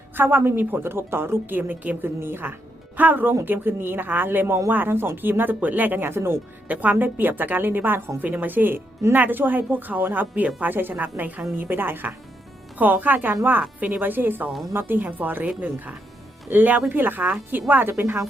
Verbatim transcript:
คาดว่าไม่มีผลกระทบต่อรูปเกมในเกมคืนนี้ค่ะภาพรวมของเกมคืนนี้นะคะเลยมองว่าทั้งสองทีมน่าจะเปิดแลกกันอย่างสนุกแต่ความได้เปรียบจากการเล่นในบ้านของเฟเนร์บาเช่น่าจะช่วยให้พวกเขานะคะเบียดคว้าชัยชนะในครั้งนี้ไปได้ค่ะขอคาดการณ์ว่าเฟเนร์บาเช่สอง นอตติงแฮมฟอเรสต์หนึ่งค่ะแล้วพี่ๆล่ะคะคิดว่าจะเป็นทาง